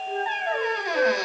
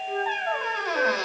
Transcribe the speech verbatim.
(no speech)